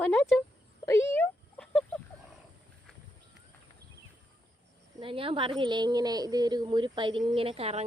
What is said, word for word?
പനാച്ചോ അയ്യോ ഞാൻ പറഞ്ഞില്ലേ ഇങ്ങനെ ഇത് ഒരു മുരിപ്പ ഇതിങ്ങനെ കറങ്ങി